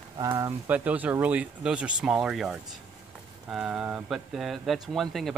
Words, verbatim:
um, but those are really those are smaller yards. Uh, but the, that's one thing about